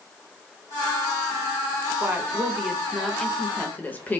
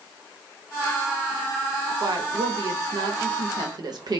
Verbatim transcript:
But Ruby is not as contented as Piggy.